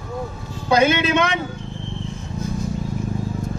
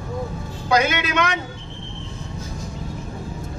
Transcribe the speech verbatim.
पहिली डिमांड